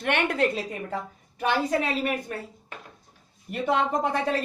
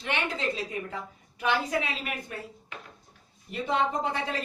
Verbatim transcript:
Trend देख लेते हैं बेटा ट्रांजिशन एलिमेंट्स में। ये तो आपको पता चलेगा